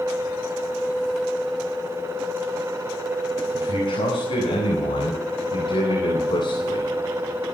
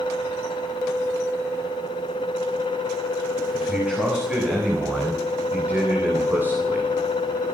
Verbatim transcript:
If he trusted anyone, he did it implicitly.